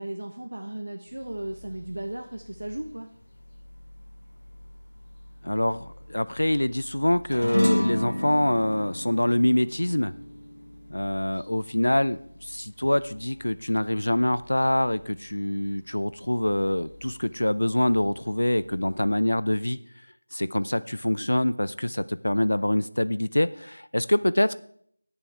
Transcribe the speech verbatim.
Les enfants, par nature, ça met du bazar parce que ça joue, quoi. Alors, après, il est dit souvent que les enfants euh, sont dans le mimétisme. Euh, au final, si toi, tu dis que tu n'arrives jamais en retard et que tu, tu retrouves euh, tout ce que tu as besoin de retrouver et que dans ta manière de vie, c'est comme ça que tu fonctionnes parce que ça te permet d'avoir une stabilité, est-ce que peut-être